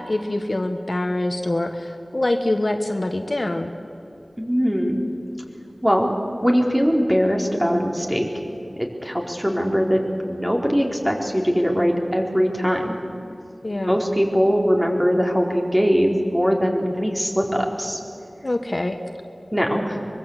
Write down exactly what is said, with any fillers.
if you feel embarrassed or like you let somebody down? Hmm. Well, when you feel embarrassed about a mistake, it helps to remember that nobody expects you to get it right every time. Yeah. Most people remember the help you gave more than any slip ups. Okay. Now,